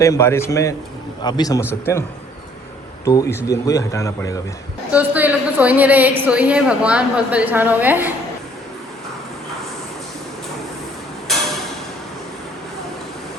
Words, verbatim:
Time बारिश में आप भी समझ सकते हैं ना, तो इसलिए हमको ये हटाना पड़ेगा फिर। दोस्तों ये लोग तो सो ही नहीं रहे, एक सोई है, भगवान बहुत परेशान हो गए।